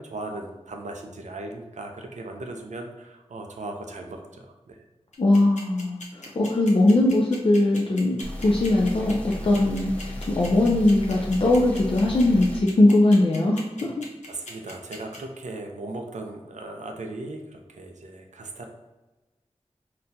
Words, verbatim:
좋아하는 밥맛인지를 알니까 그렇게 만들어 주면 어 좋아하고 잘 먹죠. 네. 와. 어 그 먹는 모습을 좀 보시면서 어떤 좀 어머니가 좀 떠오르기도 하셨는지 궁금하네요. 맞습니다. 제가 그렇게 못 먹던 어 아들이 그렇게 이제 카스테